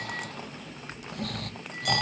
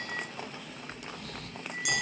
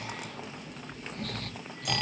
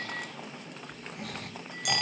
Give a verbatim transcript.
(no speech)